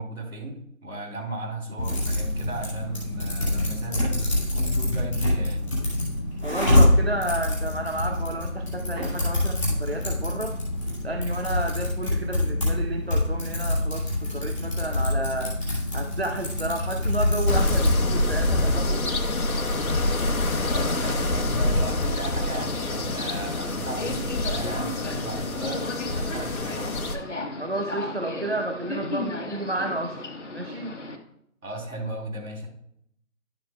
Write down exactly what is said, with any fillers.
موجودة فين واجمع عنها صور وحاجات كده عشان آه، لما اسافر تكون تور جايد ليا يعني. خلاص لو كده انت انا معاك، ولو انت احتجت اي حاجه مثلا في سفرياتك بره اسالني، وانا زي الفل كده. بالنسبه لي اللي انت قلتهم لي هنا خلاص استقريت مثلا على على الساحل الصراحه، حاسس ان هو جو احلى من السفريات. خلاص قشطة، لو كده بكلمك بقى ممكن تيجي معانا اصلا. ماشي خلاص حلو قوي ده ماشي.